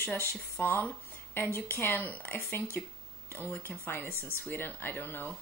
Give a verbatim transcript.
chiffon, and you can, I think you only can find this in Sweden, I don't know,